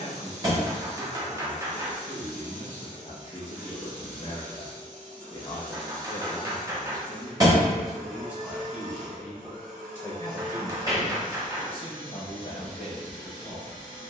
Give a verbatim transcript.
And so this provides great food in most of the countries of Europe and America. It often kills insects when the chemicals released are too chemical, so pathogenic organisms simply can't be found getting into the crop.